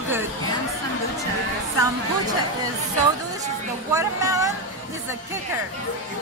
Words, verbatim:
Good. And sambucha. Sambucha is so delicious. The watermelon is a kicker.